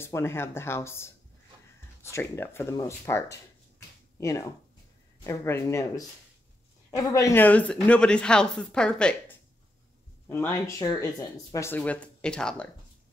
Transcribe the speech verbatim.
just want to have the house straightened up for the most part. You know, everybody knows. Everybody knows that nobody's house is perfect. And mine sure isn't, especially with a toddler.